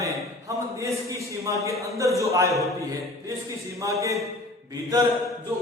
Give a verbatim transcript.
हम देश की सीमा के अंदर जो आय होती है, देश की सीमा के भीतर जो